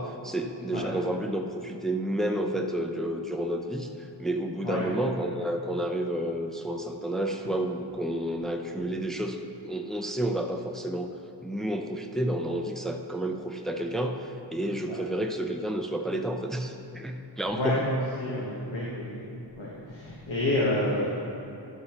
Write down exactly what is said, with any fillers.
C'est déjà dans un but d'en profiter nous-mêmes, en fait, heu, du durant notre vie, mais au bout d'un moment, quand on a quand on arrive, heu, soit à un certain âge, soit où qu'on a accumulé des choses, on on sait on va pas forcément nous en profiter, ben, on a envie que ça quand même profite à quelqu'un et je Ouais. préférais que ce quelqu'un ne soit pas l'État, en fait. Clairement. Ouais, aussi, oui. Oui, oui, oui, ouais et heu